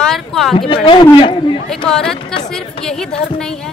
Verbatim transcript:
को आगे बढ़ाएं। एक औरत का सिर्फ यही धर्म नहीं है